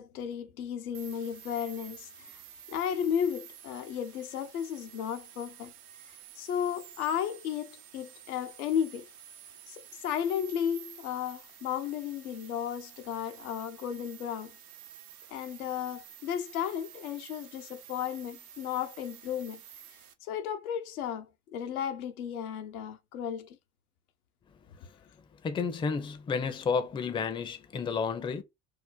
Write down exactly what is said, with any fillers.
subtly teasing my awareness. I remove it, uh, yet the surface is not perfect. So I eat it uh, anyway. S- silently uh, mountaining the lost guard, uh, golden brown. And uh, this talent ensures disappointment, not improvement. So it operates uh, reliability and uh, cruelty. I can sense when a sock will vanish in the laundry.